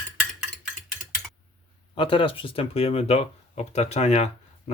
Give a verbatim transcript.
A teraz przystępujemy do obtaczania